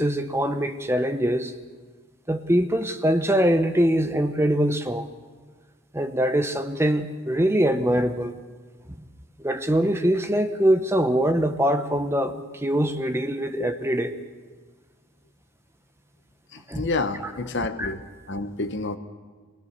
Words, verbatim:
these economic challenges, the people's culture identity is incredibly strong, and that is something really admirable. Gadchiroli feels like it's a world apart from the chaos we deal with every day. Yeah, exactly. And picking up